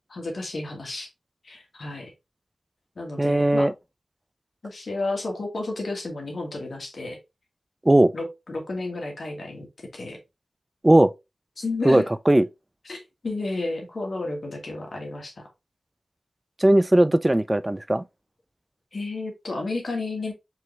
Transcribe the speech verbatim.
恥ずかしい話。はい。なのへで、まあ、え。私はそう、高校卒業しても日本飛び出して、お。ろろくねんぐらい海外に行ってて。お、すごいかっこいい。いえいえ、行動力だけはありました。ちなみにそれはどちらに行かれたんですか？えっと、アメリカにね